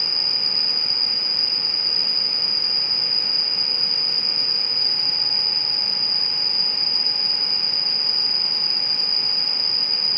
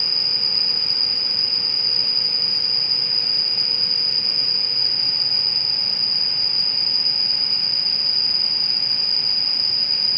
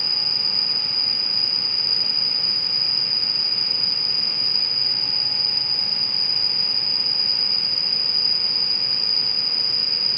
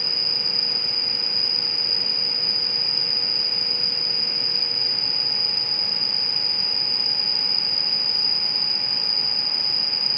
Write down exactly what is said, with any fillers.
(no speech)